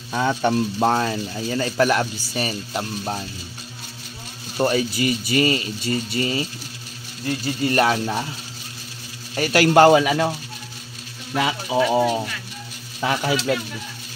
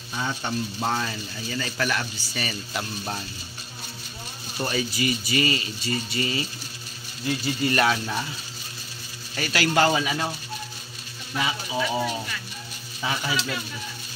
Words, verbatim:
Ah, Tamban. Ayan na pala absent. Tamban. Ito ay Gigi. Gigi. Gigi Dilana. Ay, ito yung bawal. Ano? Na, oo. Nakaka-high blood.